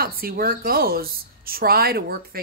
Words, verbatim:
out, see where it goes. Try to work things